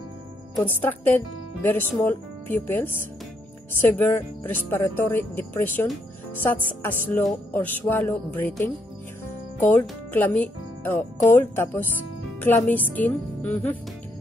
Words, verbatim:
constructed very small pupils, severe respiratory depression such as slow or swallow breathing, cold, clammy, uh, cold tapos clammy skin, mm-hmm.